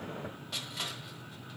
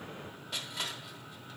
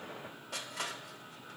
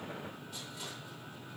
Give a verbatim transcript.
(no speech)